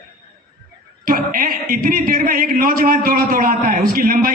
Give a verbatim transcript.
तो ए, इतनी देर में एक नौजवान दौड़ा दौड़ा आता है, उसकी लंबाई